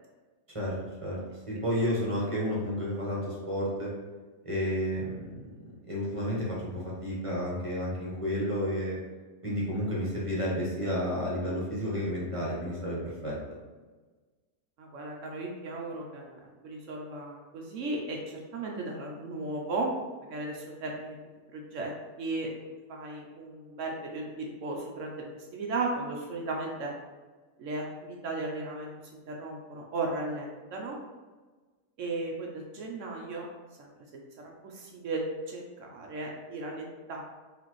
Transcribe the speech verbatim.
Certo, certo. Sì, poi io sono anche uno appunto che fa tanto sport, ehm, e ultimamente faccio un po' fatica anche anche in quello, e quindi comunque mi servirebbe sia a livello fisico che mentale, quindi sarebbe perfetto. Ma guarda caro, io ti auguro che tu risolva così e certamente dall'anno nuovo, magari adesso termini tutti i progetti, ti fai un bel periodo di riposo durante le festività, quando solitamente le attività di allenamento si interrompono o rallentano, e poi da gennaio, sempre se ti sarà possibile, cercare di rallentare